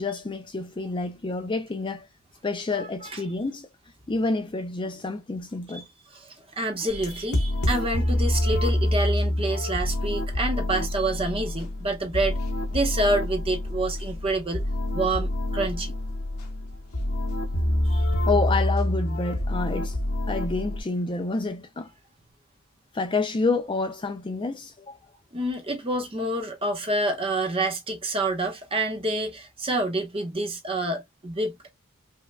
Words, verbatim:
just makes you feel like you're getting a special experience, even if it's just something simple. Absolutely. I went to this little Italian place last week and the pasta was amazing, but the bread they served with it was incredible, warm, crunchy. Oh, I love good bread. Uh, it's a game changer. Was it uh, focaccia or something else? Mm, it was more of a, uh rustic sort of, and they served it with this uh, whipped